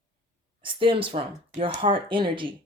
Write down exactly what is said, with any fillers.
stems from, your heart energy.